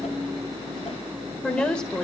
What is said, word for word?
For nosebleed,